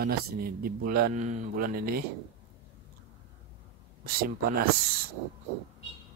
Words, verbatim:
panas ini di bulan bulan ini musim panas.